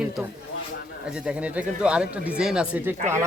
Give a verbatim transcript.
কিন্তু এই যে দেখেন এটা কিন্তু আরেকটা ডিজাইন আছে, এটা একটু